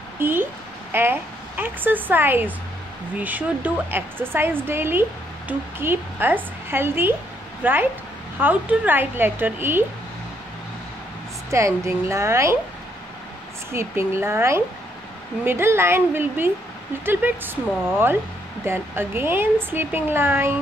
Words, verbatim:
E. A. Exercise. We should do exercise daily to keep us healthy, right? How to write letter E? Standing line, sleeping line. Middle line will be little bit small, then again sleeping line.